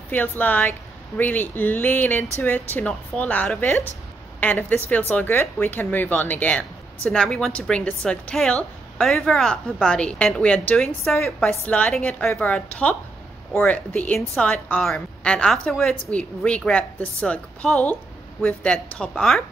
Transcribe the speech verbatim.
feels like really lean into it to not fall out of it. And if this feels all good, we can move on again. So now we want to bring the silk tail over our upper body, and we are doing so by sliding it over our top or the inside arm. And afterwards we re-grab the silk pole with that top arm